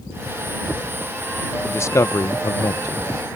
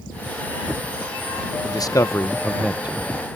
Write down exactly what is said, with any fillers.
The discovery of nectar.